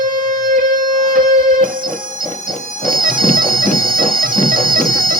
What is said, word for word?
(no speech)